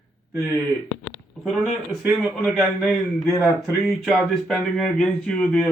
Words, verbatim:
ਤੇ ਫਿਰ ਉਹਨੇ ਸੇਮ ਉਹਨੇ ਕਿਹਾ ਨਹੀਂ ਦੇਰ R three charges pending against you ਦੇ